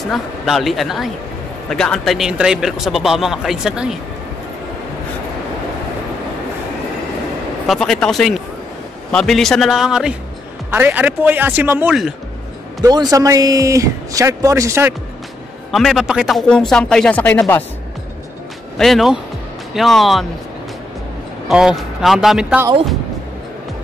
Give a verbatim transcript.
na, dalian na ay. Nag-aantay na yung driver ko sa baba mga kainsan ay. Papakita ko sa inyo. Mabilisan na lang ari. Ari, ari po ay Asimamul. Doon sa may Shark Forest sa Shark. Mamaya papakita ko kung saan kayo sasakay na bus. Ayan oh. Yan. Oh, ang daming tao.